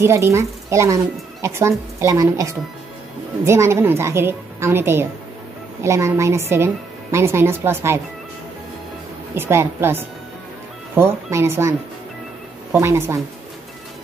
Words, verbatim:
सी र डीमा यसलाई मानौँ x one यसलाई मानौँ एक्स टू जे माने पनि हुन्छ आखिर आउने त्यही हो यसलाई मानौँ minus seven minus minus plus five square plus four minus one four minus one